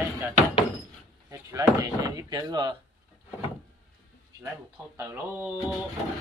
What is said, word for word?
Chờ thế. Chỉ lấy để để ít nữa rồi. Chỉ lấy một thau tờ lô.